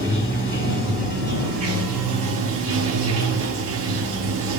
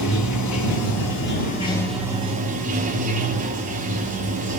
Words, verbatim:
(no speech)